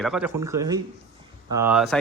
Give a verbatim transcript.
แล้วก็จะคุ้นเคยเฮ้ยไซ